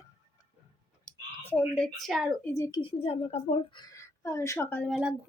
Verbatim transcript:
Phone দেখছে। আর এই যে কিছু জামা কাপড় সকালবেলা